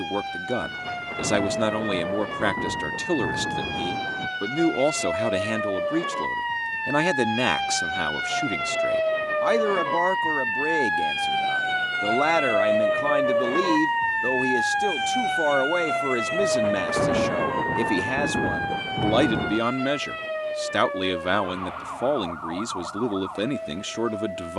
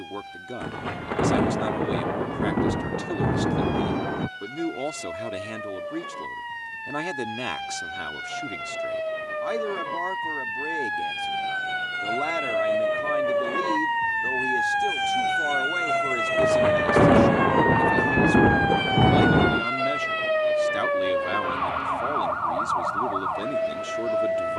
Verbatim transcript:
work the gun, as I was not only a more practiced artillerist than he, but knew also how to handle a breech loader, and I had the knack somehow of shooting straight. Either a bark or a brig, answered I. The latter I'm inclined to believe, though he is still too far away for his mizzenmast to show, if he has one. Delighted beyond measure, stoutly avowing that the falling breeze was little if anything short of a divine